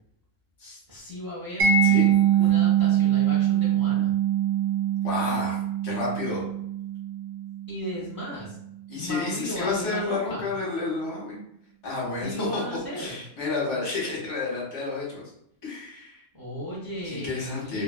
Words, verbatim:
Sí va a haber ¿Sí? una adaptación live action de Moana. ¡Wow! ¡Qué rápido! Y es más, ¿Y si dice Maui lo si va a va a hacer ser una la roca roca. del, del Maui? Ah, bueno. Sí lo van a hacer. Mira, parece que me adelanté a los hechos. Qué Oye, interesante.